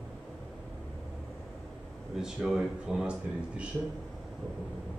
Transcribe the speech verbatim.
Već je ovaj flomaster izdiše.